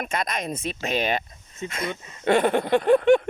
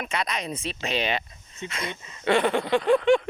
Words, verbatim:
กัดไอ้สิบแผลสิบจุด